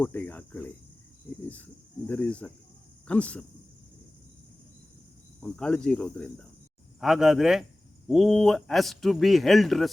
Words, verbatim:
ಕೋಟೆಗೆ there is a concern, ಒಂದು ಕಾಳಜಿ ಇರೋದ್ರಿಂದ. ಹಾಗಾದರೆ who has to be held